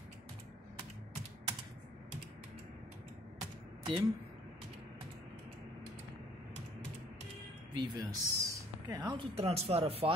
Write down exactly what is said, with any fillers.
Tim Weavers. Okay, how to transfer a file.